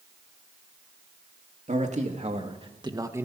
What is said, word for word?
Dorothea, however, did not